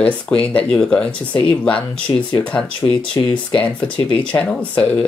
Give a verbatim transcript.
a screen that you were going to see, run choose your country to scan for T V channels. So